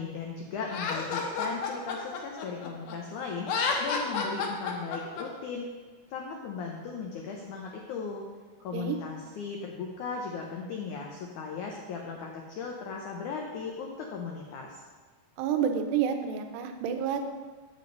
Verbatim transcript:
dan juga membagikan cerita sukses dari komunitas lain dan memberi umpan balik rutin sangat membantu menjaga semangat itu. Oke. Komunikasi terbuka juga penting ya, supaya setiap langkah kecil terasa berarti untuk komunitas. Oh, begitu ya ternyata. Baiklah,